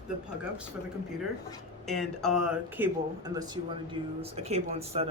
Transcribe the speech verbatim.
the plug ups for the computer and a cable, unless you want to do a cable instead of